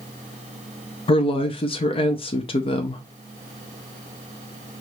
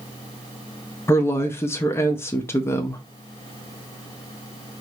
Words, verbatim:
Her life is her answer to them.